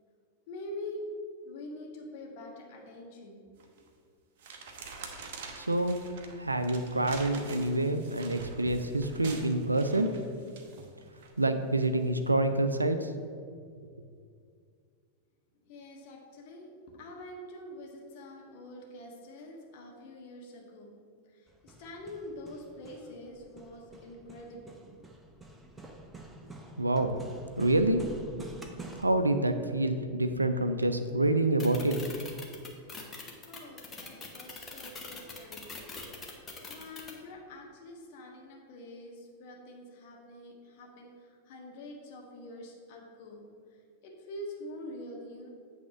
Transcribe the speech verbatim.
Maybe we need to pay better attention. So, have you tried visiting and experience history in person, like visiting historical sites? Yes, actually, I went to visit some old castles a few years ago. Standing in those places was incredible. Wow, really? How did that feel different from just reading about it? Oh, it was so different. And you're actually standing in a place where things happening happened hundreds of years ago. It feels more real, you know.